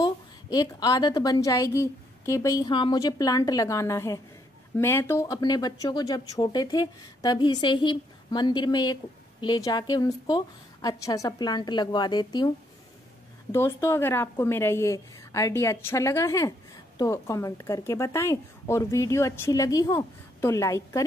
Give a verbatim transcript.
एक आदत बन जाएगी कि भाई हाँ मुझे प्लांट लगाना है। मैं तो अपने बच्चों को जब छोटे थे तभी से ही मंदिर में एक ले जाके उनको अच्छा सा प्लांट लगवा देती हूँ। दोस्तों अगर आपको मेरा ये आइडिया अच्छा लगा है तो कमेंट करके बताएं, और वीडियो अच्छी लगी हो तो लाइक करें।